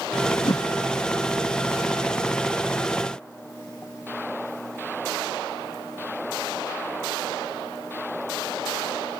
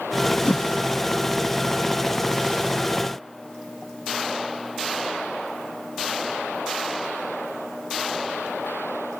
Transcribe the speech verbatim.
(no speech)